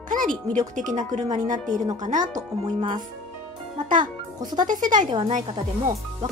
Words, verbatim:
かなり魅力的な車になっているのかなと思います。また、子育て世代ではない方でも若